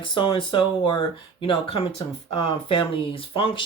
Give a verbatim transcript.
so-and-so, or, you know, coming to um, family's function.